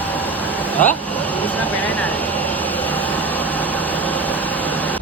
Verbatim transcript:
Hah?